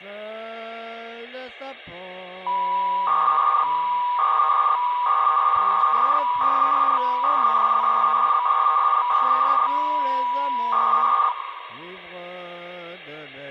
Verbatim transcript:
Söyle sapı